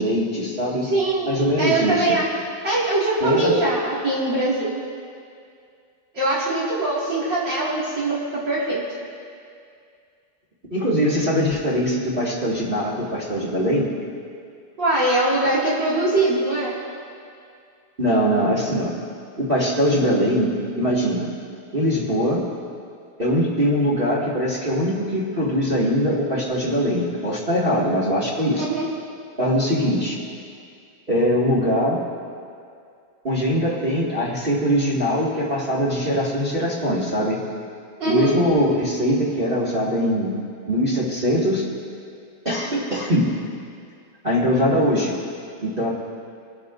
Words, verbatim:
gente, sabe? Sim, Mais ou menos é, eu também. isso. É, eu já Mas comi a- já aqui no Brasil. Eu acho muito bom, sem canela em cima fica perfeito. Inclusive, você sabe a diferença entre o pastel de nata e o pastel de Belém? Uai, é o lugar que é produzido, não é? Não, não, é assim, ó. O pastel de Belém, imagina, em Lisboa, é onde tem um lugar que parece que é o único que produz ainda o pastel de Belém. Eu posso estar errado, mas eu acho que é isso. Uhum. Fala o seguinte, é um lugar onde ainda tem a receita original que é passada de gerações em gerações, sabe? O Uhum. mesmo receita que era usada em mil e setecentos ainda é usada hoje. Então,